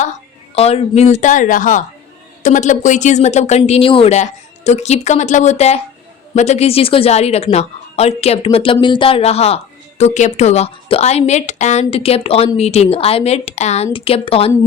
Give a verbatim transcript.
और मिलता रहा, तो मतलब कोई चीज़ मतलब कंटिन्यू हो रहा है, तो कीप का मतलब होता है मतलब किसी चीज़ को जारी रखना, और केप्ट मतलब मिलता रहा तो केप्ट होगा। तो I met and kept on meeting, I met and kept on